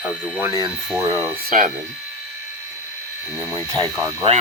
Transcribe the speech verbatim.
of the one N four oh seven, and then we take our ground